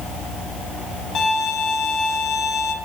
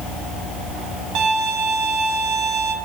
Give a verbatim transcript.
(no speech)